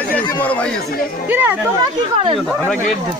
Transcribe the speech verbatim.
আমরা গেট